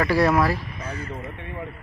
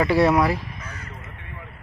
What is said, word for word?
Cut गई हमारी।